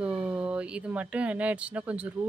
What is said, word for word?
so இது மட்டும் என்ன ஆயிடுச்சுன்னா கொஞ்சம் ரூட்